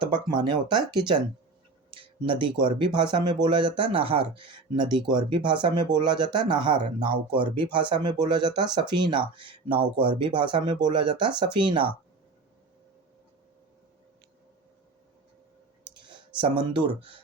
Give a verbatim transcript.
तबक माने होता है किचन। नदी को अरबी भाषा में बोला जाता है नहर। नदी को अरबी भाषा में बोला जाता है नहर। नाव को अरबी भाषा में बोला जाता है सफीना। नाव को अरबी भाषा में बोला जाता है सफीना। समंदर।